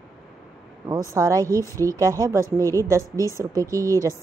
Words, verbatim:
और सारा ही फ्री का है, बस मेरी दस बीस रुपए की ये रस्सी